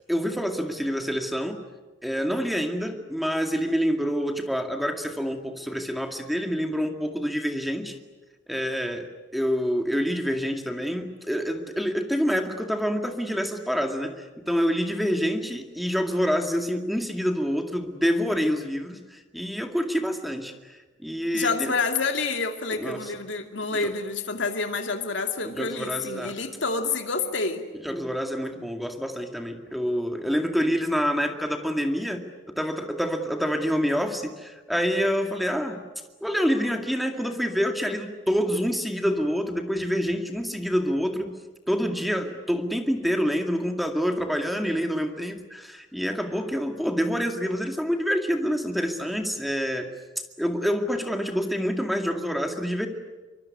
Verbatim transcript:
Eu ouvi falar sobre esse livro, A Seleção, é, não li ainda, mas ele me lembrou, tipo, agora que você falou um pouco sobre a sinopse dele, me lembrou um pouco do Divergente. É, eu, eu li Divergente também. Eu, eu- eu- teve uma época que eu tava muito afim de ler essas paradas, né? Então eu li Divergente e Jogos Vorazes, assim, um em seguida do outro, devorei os livros e eu curti bastante. E Jogos tem- Vorazes eu li, eu falei que eu não, Nossa, livro de- não leio livro de fantasia, mas Jogos Vorazes foi o que eu Jogos li, Vorazes, sim. E ah, li todos e gostei. Jogos Vorazes é muito bom, eu gosto bastante também. Eu, eu lembro que eu li eles na, na época da pandemia, eu tava, eu, tava, eu tava de home office, aí eu falei, ah, vou ler um livrinho aqui, né? Quando eu fui ver, eu tinha lido todos, um em seguida do outro, depois Divergente, um em seguida do outro, todo dia, to- o tempo inteiro lendo no computador, trabalhando e lendo ao mesmo tempo. E acabou que eu, pô, devorei os livros, eles são muito divertidos, né? São interessantes. é, eu, eu particularmente gostei muito mais de Jogos Vorazes que do Divergente.